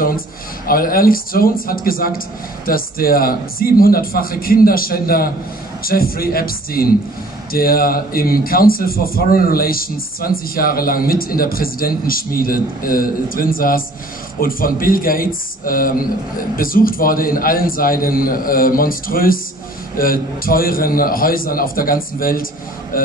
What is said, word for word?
Jones. Aber Alex Jones hat gesagt, dass der siebenhundertfache Kinderschänder Jeffrey Epstein, der im Council for Foreign Relations zwanzig Jahre lang mit in der Präsidentenschmiede äh, drin saß und von Bill Gates ähm, besucht wurde in allen seinen äh, monströs äh, teuren Häusern auf der ganzen Welt,